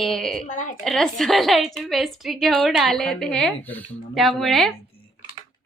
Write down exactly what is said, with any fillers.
रसमलाईची pastry घेऊन आलेत हे, त्यामुळे